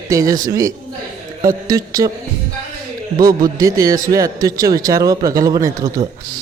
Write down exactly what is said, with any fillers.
तेजस्वी अत्युच्च व बुद्धी तेजस्वी अत्युच्च विचार व प्रगल्भ नेतृत्व